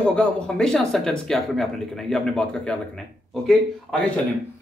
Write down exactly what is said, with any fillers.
होगा वो हमेशा सेंटेंस के आखिर में आपने लिखना है, ये अपने बात का ख्याल रखना है। ओके, आगे चलें।